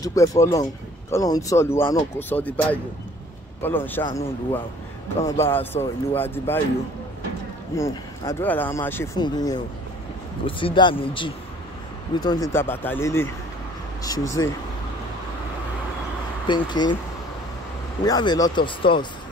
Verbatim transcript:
dúpẹ́ fọ́lọ́run kọ́lọ́run sọ ìlú wa náà kó sọ di báyìí o kọ́lọ́run ṣàánú ìlú wa o kọ́lọ́run bá a sọ ìlú wa di báyìí o àdúrà làwọn máa ṣe fún ìlú yẹn o kò sí dà méjì bí tó ń ti ta bàtà lélẹ̀ shoes pinkin we have a lot of stores